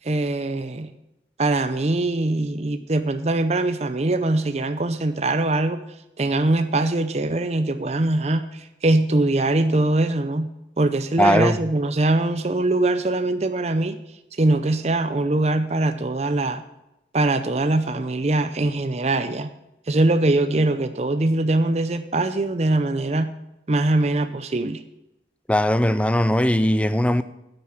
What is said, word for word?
eh, para mí y, y de pronto también para mi familia, cuando se quieran concentrar o algo, tengan un espacio chévere en el que puedan, ajá, estudiar y todo eso, ¿no? Porque esa es la gracia, Claro, que no sea un, so- un lugar solamente para mí, sino que sea un lugar para toda la, para toda la familia en general, ¿ya? Eso es lo que yo quiero, que todos disfrutemos de ese espacio de la manera más amena posible. claro, mi hermano, ¿no? Y, y es una